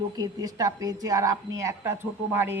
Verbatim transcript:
লোকে তেষ্টা পেয়েছে আর আপনি একটা ছোট ভাঁড়ে